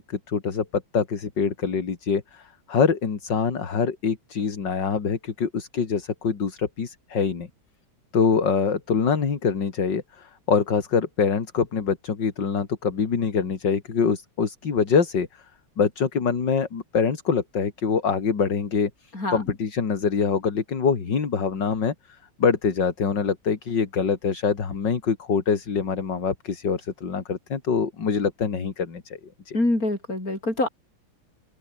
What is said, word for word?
एक छोटा-सा पत्ता किसी पेड़ का ले लीजिए। हर इंसान, हर एक चीज़ नायाब है क्योंकि उसके जैसा कोई दूसरा पीस है ही नहीं। तो अ, तुलना नहीं करनी चाहिए और ख़ासकर पेरेंट्स को अपने बच्चों की तुलना तो कभी भी नहीं करनी चाहिए क्योंकि उस उसकी वजह से बच्चों के मन में पेरेंट्स को लगता है कि वो आगे बढ़ेंगे, हाँ, कॉम्पिटिशन नज़रिया होगा, लेकिन वो हीन भावना में बढ़ते जाते हैं। उन्हें लगता है कि ये गलत है, शायद हम में ही कोई खोट है इसलिए हमारे माँ-बाप किसी और से तुलना करते हैं, तो मुझे लगता है नहीं करनी चाहिए। जी। उम, बिल्कुल, बिल्कुल। तो